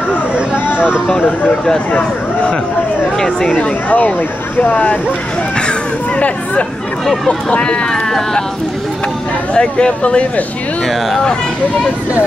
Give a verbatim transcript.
Oh, the phone doesn't do it justice. I can't see anything. Holy God. That's so cool. Wow. I can't believe it. Yeah. Oh, look at this.